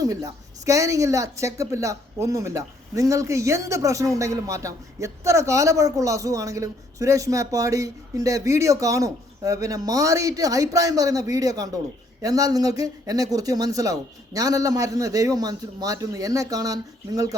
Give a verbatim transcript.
ഒന്നുമില്ല, സ്കാനിങ് ഇല്ല, ചെക്കപ്പ് ഇല്ല, ഒന്നുമില്ല. നിങ്ങൾക്ക് എന്ത് പ്രശ്നം ഉണ്ടെങ്കിലും മാറ്റാം. എത്ര കാലപ്പഴക്കമുള്ള അസുഖമാണെങ്കിലും സുരേഷ് മേപ്പാടിൻ്റെ വീഡിയോ കാണൂ, പിന്നെ മാറിയിട്ട് അഭിപ്രായം പറയുന്ന വീഡിയോ കണ്ടോളൂ. എന്നാൽ നിങ്ങൾക്ക് എന്നെക്കുറിച്ച് മനസ്സിലാവും. ഞാനല്ല മാറ്റുന്നത്, ദൈവം മാറ്റുന്നു. എന്നെ കാണാൻ നിങ്ങൾക്ക്